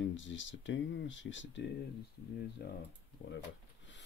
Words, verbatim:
In the settings, yes it is, it is, oh, whatever.